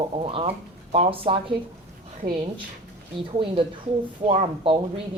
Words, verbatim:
on a barsacchic hinge between the two forearm bone radius.